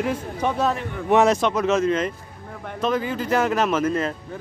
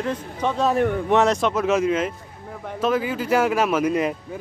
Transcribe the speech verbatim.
सबजनाले उहाँलाई सपोर्ट गरिदिनु है। तपाईँको युट्युब च्यानलको नाम भनिदिनु यार।